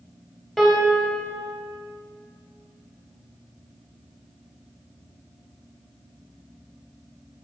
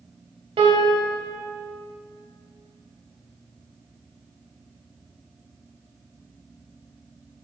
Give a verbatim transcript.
(no speech)